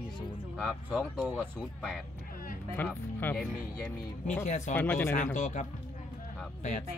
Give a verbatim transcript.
ศูนย์ครับสองตัวกับศูนย์แปดครับยายมียายมีมีแค่สองตัวสามตัวครับแปด